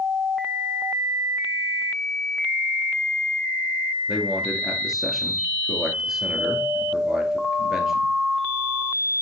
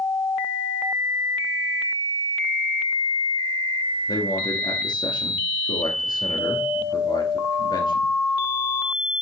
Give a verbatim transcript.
They wanted at this session to elect a senator and provide for the convention.